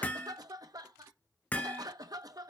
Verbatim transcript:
(no speech)